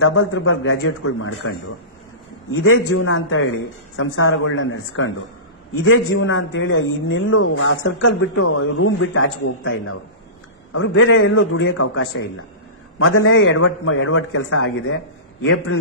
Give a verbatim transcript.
Double triple ಗ್ರಾಜುಯೇಟ್ಗಳು ಮಾಡ್ಕೊಂಡು ಇದೇ ಜೀವನ ಅಂತ ಹೇಳಿ ಸಂಸಾರಗಳನ್ನ ನಡೆಸ್ಕೊಂಡು ಇದೇ ಜೀವನ ಅಂತ ಹೇಳಿ ಇನ್ನೆಲ್ಲೂ ಆ ಸರ್ಕಲ್ ಬಿಟ್ಟು ರೂಮ್ ಬಿಟ್ಟು ಆಚೆಗೆ ಹೋಗ್ತಾ ಇಲ್ಲ. ಅವರು ಅವ್ರಿಗೆ ಬೇರೆ ಎಲ್ಲೂ ದುಡಿಯೋಕೆ ಅವಕಾಶ ಇಲ್ಲ. ಮೊದಲೇ ಎಡವಟ್ ಎಡವಟ್ ಕೆಲಸ ಆಗಿದೆ. ಏಪ್ರಿಲ್